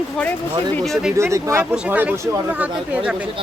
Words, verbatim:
ঘরে বসে ভিডিও দেখবেন, ঘরে বসে ঘরে বসে হাতে পেয়ে যাবেন।